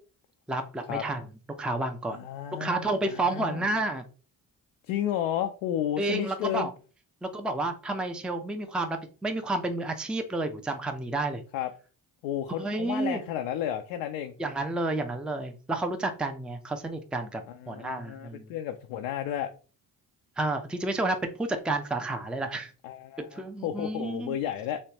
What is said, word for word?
รับรับไม่ทันลูกค้าวางก่อนลูกค้าโทรไปฟ้องหัวหน้าจริงเหรอโหเองแล้วก็บอกแล้วก็บอกว่าทำไมเชลไม่มีความรับไม่มีความเป็นมืออาชีพเลยผมจำคำนี้ได้เลยครับโอ้เขาว่าแรงขนาดนั้นเลยเหรอแค่นั้นเองอย่างนั้นเลยอย่างนั้นเลยแล้วเขารู้จักกันไงเขาสนิทกันกับหัวหน้าเป็นเพื่อนกับหัวหน้าด้วยอ่าที่จะไม่ใช่หัวหน้าเป็นผู้จัดการสาขาเลยล่ะเป็นเพื่อนโอ้โหเบอร์ใหญ่แล้ว